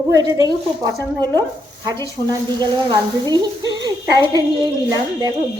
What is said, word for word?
তবু এটা দেখে খুব পছন্দ হলো। খাঁটি সোনার দিয়ে গেল আমার বান্ধবী, তাই এটা নিয়ে নিলাম। দেখো